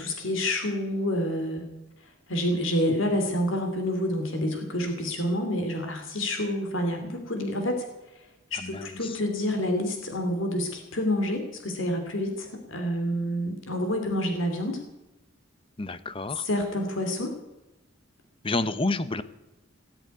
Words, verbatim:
tout ce qui est choux. Euh, j'ai, j'ai, là, là c'est encore un peu nouveau, donc il y a des trucs que j'oublie sûrement, mais genre artichaut, enfin il y a beaucoup de... En fait, je peux plutôt te dire la liste en gros de ce qu'il peut manger, parce que ça ira plus vite. Euh, en gros, il peut manger de la viande, D'accord. certains poissons. Viande rouge ou blanc?